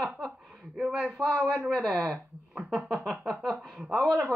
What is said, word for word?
You're my far one winner. I wonder if